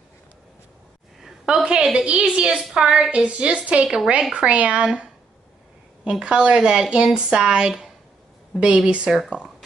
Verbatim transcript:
Okay, the easiest part is just take a red crayon and color that inside baby circle.